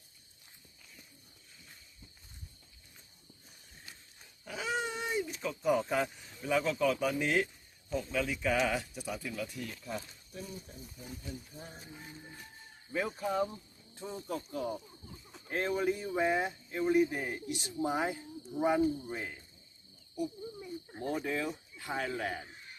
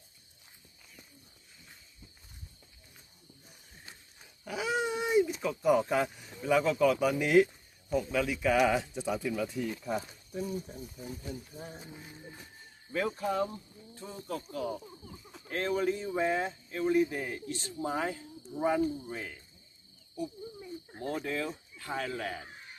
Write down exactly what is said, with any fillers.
มิดกอกๆค่ะเวลากอกๆตอนนี้หกนาฬิกาจะสามสิบนาทีค่ะเต้นเต้นเต้นเต้นเต้น Welcome to กอกๆ Everywhere every day is my runway up model Thailand